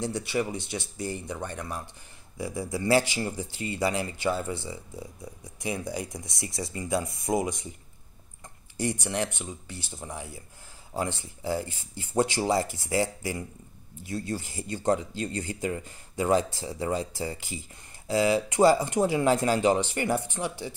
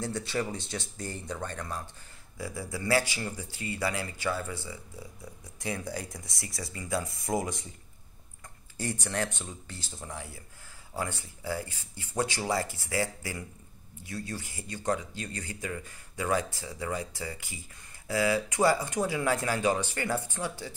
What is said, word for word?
Then the treble is just there in the right amount. The, the, the matching of the three dynamic drivers, uh, the, the, the ten, the eight and the six has been done flawlessly. It's an absolute beast of an I E M, honestly. Uh, if, if what you like is that, then you, you've, you've got it, you, you've hit the, the right, uh, the right uh, key. Uh, two hundred ninety-nine dollars, fair enough. It's not, it's